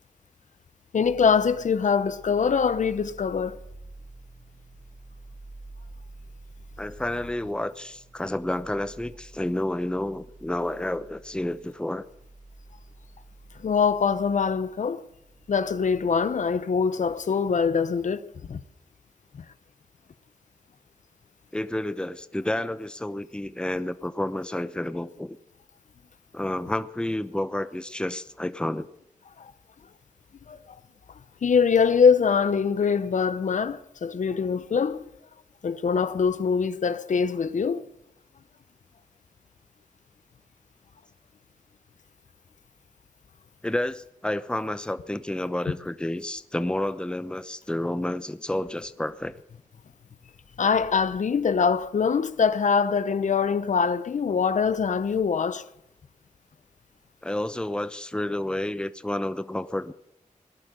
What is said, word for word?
Any classics you have discovered or rediscovered? I finally watched Casablanca last week. I know, I know. Now I have seen it before. Wow, Casablanca. That's a great one. It holds up so well, doesn't it? It really does. The dialogue is so witty and the performance are incredible. Uh, Humphrey Bogart is just iconic. He really is, and Ingrid Bergman, such a beautiful film. It's one of those movies that stays with you. It does. I found myself thinking about it for days. The moral dilemmas, the romance, it's all just perfect. I agree, the love films that have that enduring quality. What else have you watched? I also watched Straight Away. It's one of the comfort